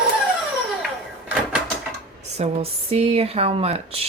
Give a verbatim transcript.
So we'll see how much